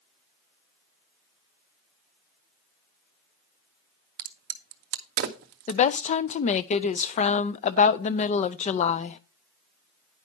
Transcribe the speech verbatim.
The best time to make it is from about the middle of July.